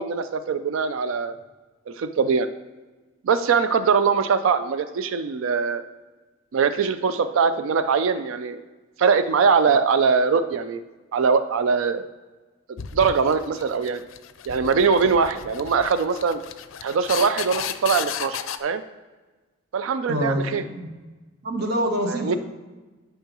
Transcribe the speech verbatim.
ان انا اسافر بناء على الخطه دي يعني. بس يعني قدر الله ما شاء فعل، ما جاتليش ما جاتليش الفرصه بتاعت ان انا اتعين يعني. فرقت معايا على على يعني على على درجه مثلا، او يعني يعني ما بيني وما بين واحد يعني. هم اخذوا مثلا حداشر واحد وانا كنت طالع ال اتناشر، فاهم؟ فالحمد لله يعني خير. الحمد لله، وده نصيب.